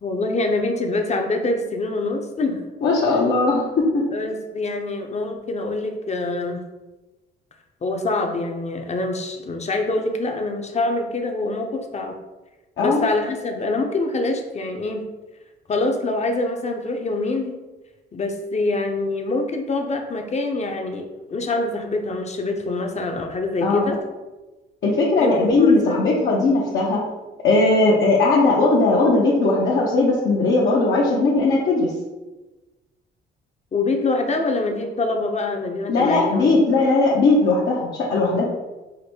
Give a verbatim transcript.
والله يعني يا بنتي دلوقتي عندها ثلاث سنين ونص. ما شاء الله. بس يعني ممكن اقول لك آه، هو صعب، يعني انا مش مش عايزه اقول لك لا انا مش هعمل كده، هو موقف صعب. بس اه. على حسب، انا ممكن ما اخليهاش يعني ايه، خلاص لو عايزه مثلا تروح يومين بس، يعني ممكن تقعد بقى في مكان يعني مش عند صاحبتها، مش في بيتهم مثلا او حاجه زي اه. كده. الفكره ان البنت اللي يكون صاحبتها دي نفسها آه، آه، قاعده واخده واخده بيت لوحدها وسايبه اسكندريه برضه وعايشه هناك لانها بتدرس. وبيت لوحدها ولا مدينه طلبه بقى، مدينه لا لا تبعينها. بيت، لا لا لا بيت لوحدها، شقه لوحدها.